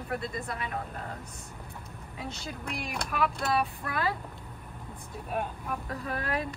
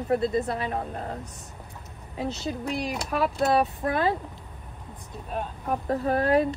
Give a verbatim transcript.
for the design on this. And should we pop the front? Let's do that. Pop the hood.